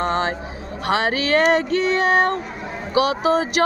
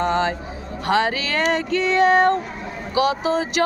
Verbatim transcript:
হারিয়ে গিয়েও কত